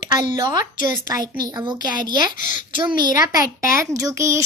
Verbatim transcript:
a lot just like me. अब वो कह रही है जो मेरा पेट है, जो कि ये